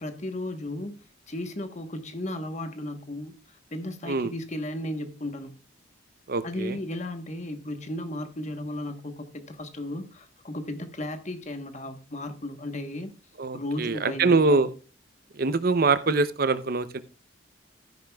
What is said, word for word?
ప్రతిరోజు చేసిన ఒక ఒక చిన్న అలవాట్లు నాకు పెద్ద స్థాయికి హ్మ్. తీసుకెళ్ళాయని నేను జెప్పుకుంటాను. అది ఓకే. ఎలా అంటే ఇప్పుడు చిన్న మార్పులు చేయడం వల్ల నాకు ఒక పెద్ద ఫస్టు ఒక పెద్ద క్లారిటీ ఇచ్చాయన్నమాట ఆ మార్పులు. అంటే ఓకే. రోజుకొక అంటే ఐదు నువ్వు నిమిషాలు ఎందుకు మార్పులు జేసుకోవాలనుకున్నావు? చెప్